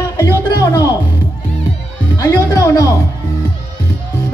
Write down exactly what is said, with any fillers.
¿Hay otra o no? ¿Hay otra o no?